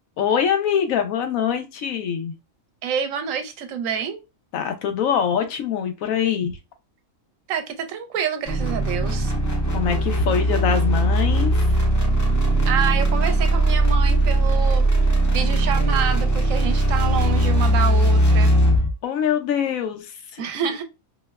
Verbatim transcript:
Oi, amiga, boa noite. Ei, boa noite, tudo bem? Tá tudo ótimo. E por aí? Tá, aqui tá tranquilo, graças a Deus. Como é que foi o Dia das Mães? Ah, eu conversei com a minha mãe pelo videochamada, porque a gente tá longe uma da outra. Oh, meu Deus!